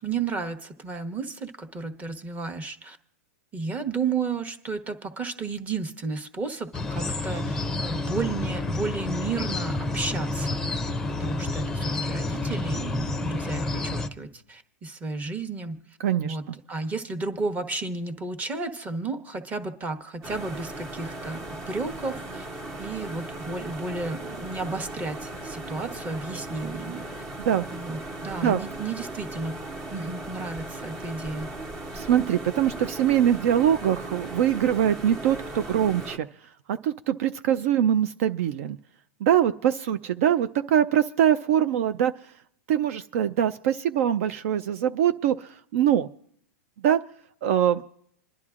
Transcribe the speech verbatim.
Мне нравится твоя мысль, которую ты развиваешь. И я думаю, что это пока что единственный способ как-то больне более мирно общаться, потому что это всё-таки родители, и нельзя их вычеркивать из своей жизни. Вот. Конечно. А если другого общения не получается, ну, хотя бы так, хотя бы без каких-то упреков и вот боль более не обострять ситуацию объяснениями. Да. Вот. Да, Да. мне мне действительно, мгм, нравится эта идея. Смотри, потому что в семейных диалогах выигрывает не тот, кто громче, а тот, кто предсказуем и стабилен. Да, вот по сути, да, вот такая простая формула, да. Ты можешь сказать: "Да, спасибо вам большое за заботу, но", да, э